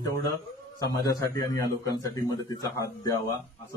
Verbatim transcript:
तेवढं समाजासाठी आणि या लोकांसाठी मदतीचा हात द्यावा असं